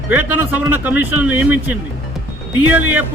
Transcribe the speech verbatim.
వేతన సవరణ కమిషన్ నియమించింది. డిఎల్ఏ